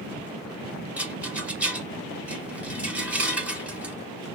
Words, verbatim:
(no speech)